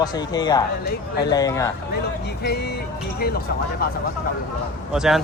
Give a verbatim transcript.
我四 K 㗎，係靚啊！你六二 K 二 K 六十或者八十一夠用啦。我陣